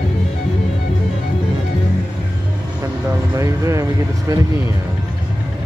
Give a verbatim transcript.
ten dollars major, and we get to spin again.